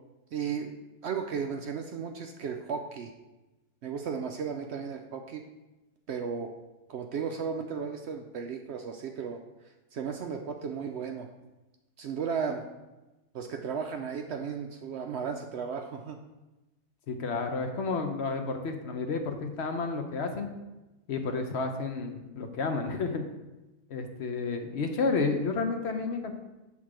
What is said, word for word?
Y algo que mencionaste mucho es que el hockey, me gusta demasiado a mí también el hockey, pero como te digo, solamente lo he visto en películas o así, pero se me hace un deporte muy bueno. Sin duda, los que trabajan ahí también su, amarán su trabajo. Sí, claro, es como los deportistas, la mayoría de deportistas aman lo que hacen y por eso hacen lo que aman. Este, y es chévere, yo realmente a mí me encanta.